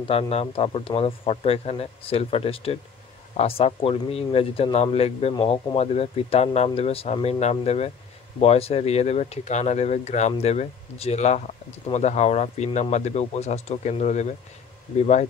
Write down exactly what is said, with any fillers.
তার নাম, তারপর তোমাদের ফটো এখানে সেলফ অ্যাটেস্টেড, আশা কর্মী ইংরেজিতে নাম লিখবে, মহকুমা দেবে, পিতার নাম দেবে, স্বামীর নাম দেবে, বয়সের ইয়ে দেবে, ঠিকানা দেবে, গ্রাম দেবে, জেলা তোমাদের হাওড়া, পিন নাম্বার দেবে, উপস্বাস্থ্য কেন্দ্র দেবে, বিবাহিত